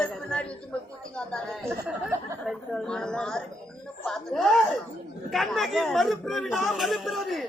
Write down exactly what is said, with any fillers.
Kannagi மறுபிறவி மறுபிறவி